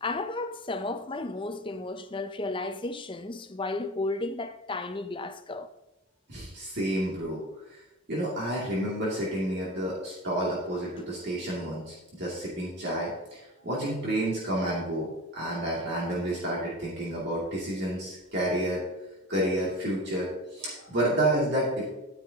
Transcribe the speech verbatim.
I have had some of my most emotional realizations while holding that tiny glass cup. Same, bro. You know, I remember sitting near the stall opposite to the station once, just sipping chai, watching trains come and go, and I randomly started thinking about decisions, career, career, future. Vardha is that